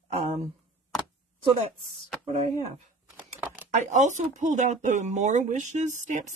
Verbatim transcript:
Um, so that's what I have. I also pulled out the More Wishes stamp